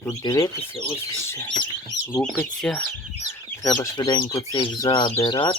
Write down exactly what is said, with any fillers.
тут дивитися, ось ще лупиться. Треба швиденько цих забирати.